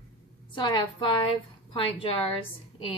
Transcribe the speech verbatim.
So I have five pint jars and